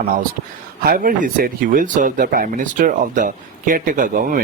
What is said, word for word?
announced. However, he said he will serve the Prime Minister of the caretaker government